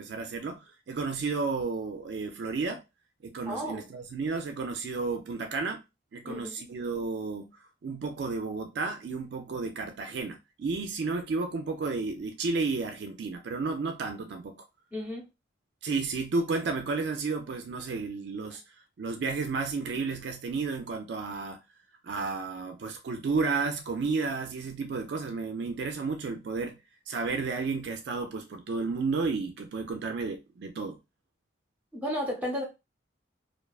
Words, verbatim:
empezar a hacerlo. He conocido eh, Florida, he cono- en Oh, Estados Unidos, he conocido Punta Cana, he mm, conocido un poco de Bogotá y un poco de Cartagena. Y si no me equivoco, un poco de, de Chile y Argentina, pero no, no tanto tampoco. ujú. Sí, sí, tú cuéntame cuáles han sido, pues, no sé, los, los viajes más increíbles que has tenido en cuanto a, a pues, culturas, comidas y ese tipo de cosas. Me, me interesa mucho el poder saber de alguien que ha estado, pues, por todo el mundo y que puede contarme de, de todo. Bueno, depende